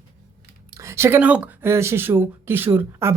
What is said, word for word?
সেখানে হোক শিশু কিশোর